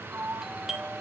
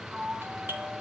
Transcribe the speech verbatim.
(no speech)